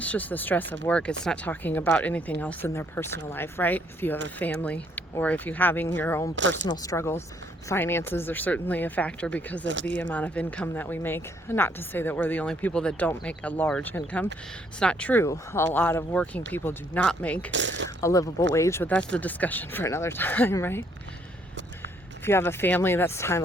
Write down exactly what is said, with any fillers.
It's just the stress of work. It's not talking about anything else in their personal life, right? If you have a family or if you're having your own personal struggles, finances are certainly a factor because of the amount of income that we make. And not to say that we're the only people that don't make a large income. It's not true. A lot of working people do not make a livable wage, but that's a discussion for another time, right? If you have a family, that's time